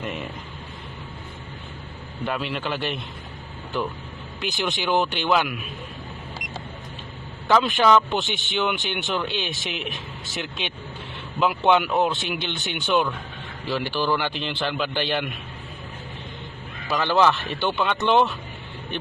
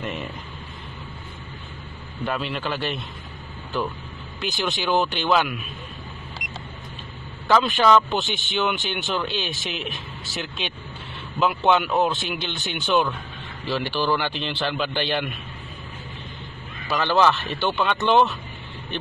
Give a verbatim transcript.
Eh, daming nakalagay. Ito, P zero zero three one. Camshaft position sensor A, si circuit bank one or single sensor. Yun, ituro natin yung saan banda yan. Pangalawa, ito pangatlo,